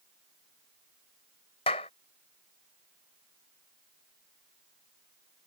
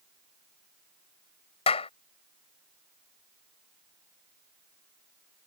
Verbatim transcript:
(no speech)